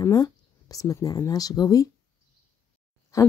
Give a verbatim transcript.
ناعمة بس ما تنعمهاش قوي.